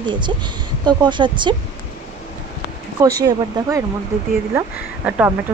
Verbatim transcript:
দিয়েছে তো কষাচ্ছি। কষিয়ে এবার দেখো এর মধ্যে দিয়ে দিলাম টমেটো